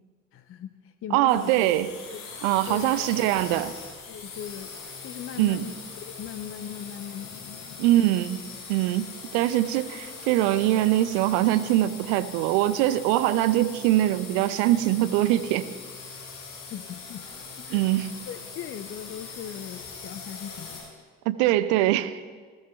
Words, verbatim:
有没有哦，对，嗯，好像是这样的。就是就是慢慢嗯慢慢慢慢那种。嗯嗯，但是这这种音乐类型我好像听的不太多，我确实我好像就听那种比较煽情的多一点。嗯，对，粤语歌都是比较煽情的。啊，对对。